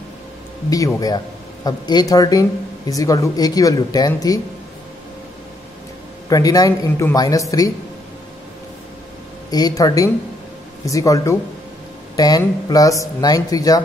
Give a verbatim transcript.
D हो गया। अब ए थर्टीन इज इक्वल टू ए की वैल्यू टेन थी, twenty nine into minus three, A thirteen is equal to ten plus nine three जा